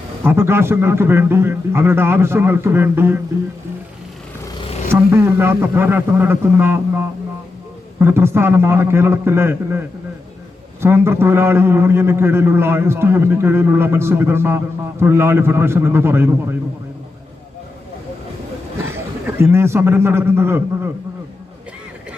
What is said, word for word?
അവകാശങ്ങൾക്ക് വേണ്ടി, അവരുടെ ആവശ്യങ്ങൾക്ക് വേണ്ടി സന്ധിയില്ലാത്ത പോരാട്ടം നടത്തുന്ന ഒരു പ്രസ്ഥാനമാണ് കേരളത്തിലെ സ്വതന്ത്ര തൊഴിലാളി യൂണിയന് കീഴിലുള്ള എസ് ടി യുവിന് കീഴിലുള്ള മത്സ്യവിതരണ തൊഴിലാളി ഫെഡറേഷൻ എന്ന് പറയുന്നു. ഇന്ന് ഈ സമരം നടത്തുന്നത്